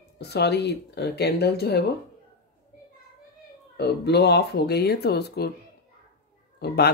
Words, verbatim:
sorry candle जो है वो ब्लो ऑफ हो गई है, तो उसको बाद